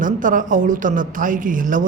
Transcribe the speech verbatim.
ನಂತರ ಅವಳು ತನ್ನ ತಾಯಿಗೆ ಎಲ್ಲವನ್ನೂ